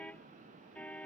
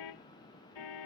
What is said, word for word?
(no speech)